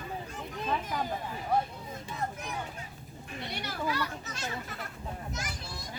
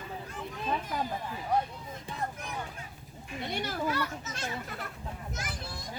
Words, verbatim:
Hindi ko makikita yung iba't ibang halaman.